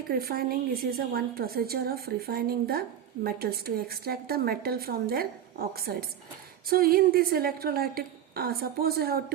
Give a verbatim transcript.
Refining, this is a one procedure of refining the metals to extract the metal from their oxides. So in this electrolytic, uh, suppose I have to